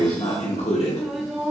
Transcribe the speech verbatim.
is not included.